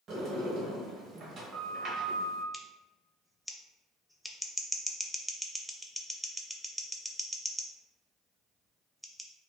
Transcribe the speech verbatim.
(no speech)